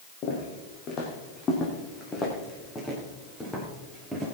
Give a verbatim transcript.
(no speech)